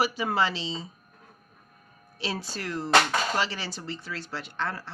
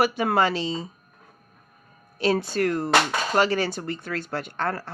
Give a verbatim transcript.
put the money into, plug it into week three's budget. I don't,